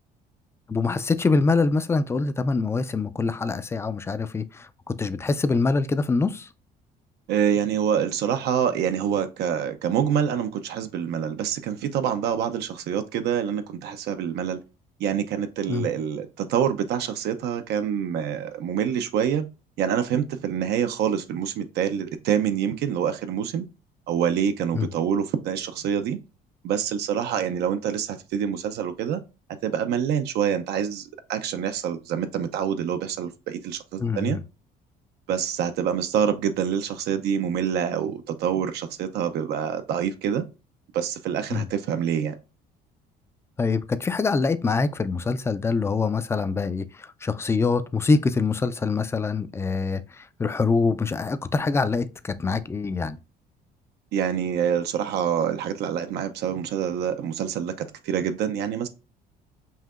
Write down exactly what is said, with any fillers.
طب وما حسيتش بالملل مثلًا؟ أنت قُلت تَمَن مواسم وكل حلقة ساعة ومش عارف إيه، ما كنتش بتحس بالملل كده في النُص؟ آآ يعني هو الصراحة يعني هو ك كمُجمل أنا ما كنتش حاسس بالملل، بس كان في طبعًا بقى بعض الشخصيات كده اللي أنا كنت حاسس فيها بالملل، يعني كانت ال إمم. ال التطوّر بتاع شخصيتها كان مُمِل شوية، يعني أنا فهمت في النهاية خالص في الموسم التال التامن يمكن اللي هو آخر موسم، هو ليه كانوا إمم. بيطوّلوا في بناء الشخصية دي، بس الصراحة يعني لو أنت لسه هتبتدي المسلسل وكده، هتبقى ملّان شوية، أنت عايز أكشن يحصل زي ما أنت متعوّد اللي هو بيحصل في بقية الشخصيات إمم، التانية. إمم. بس هتبقى مستغرب جدًا ليه الشخصية دي مُمِلّة أو تطوّر شخصيتها بيبقى ضعيف كده، بس في الآخر إمم. هتفهم ليه يعني. طيب كانت في حاجة علّقت معاك في المسلسل ده، اللي هو مثلًا بقى إيه، شخصيات، موسيقى المسلسل مثلًا آآ، الحروب مش ع أكتر حاجة علّقت كانت معاك إيه يعني؟ يعني الصراحة الحاجات اللي علّقت معايا بسبب المسلسل ده المسلسل ده كانت كتيرة جدًا، يعني مثلًا